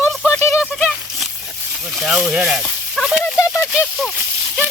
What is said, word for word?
કોમ ખોટી રહ્યો છે જાવ હેરાજ ખબર જ તો ચીકુ